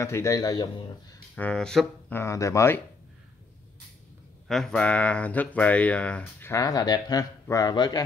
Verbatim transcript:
thì đây là dòng uh, súp uh, đời mới ha, và hình thức về uh, khá là đẹp ha, và với cái